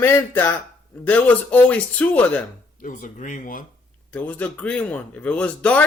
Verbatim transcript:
Menta, there was always two of them. It was a green one. There was the green one. If it was dark,